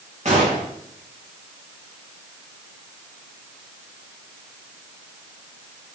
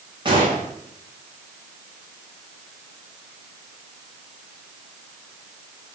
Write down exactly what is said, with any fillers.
(no speech)